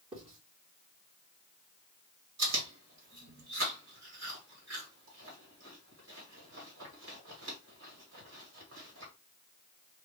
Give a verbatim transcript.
(no speech)